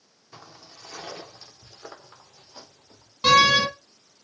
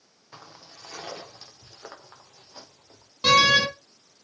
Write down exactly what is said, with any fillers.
(no speech)